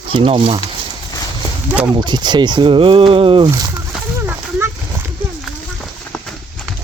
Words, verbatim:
Chỉ nôm mà trong một thịt xây sữa